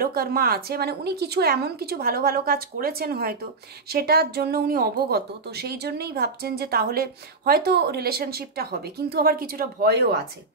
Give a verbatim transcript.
বিশ্বকর্মা আছে, মানে উনি কিছু এমন কিছু ভালো ভালো কাজ করেছেন হয়তো, সেটার জন্য উনি অবগত, তো সেই জন্যই ভাবছেন যে তাহলে হয়তো রিলেশনশিপটা হবে। কিন্তু আবার কিছুটা ভয়ও আছে,